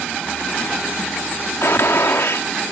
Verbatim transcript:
(no speech)